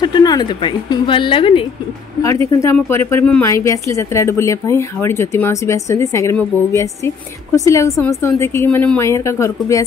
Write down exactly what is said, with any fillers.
छोट नणद भल लगुनि और देखो आम पर मो माई भी आसले जात्रा बुलिया आउे ज्योति मौसी भी आसती सागर मो बो भी आसी खुशी लगू समस्त देखिए मैंने माई हर घर को भी